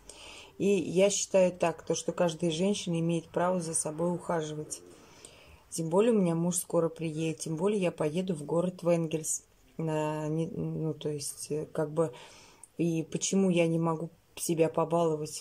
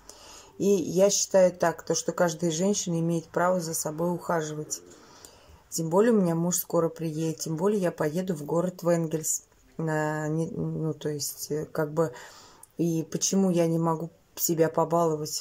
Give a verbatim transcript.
И я считаю так, то, что каждая женщина имеет право за собой ухаживать. Тем более у меня муж скоро приедет, тем более я поеду в город Венгельс. На, ну, то есть, как бы, и почему я не могу себя побаловать